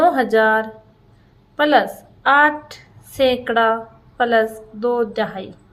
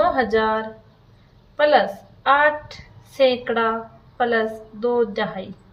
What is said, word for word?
नौ हजार प्लस आठ सैकड़ा प्लस दो दहाई।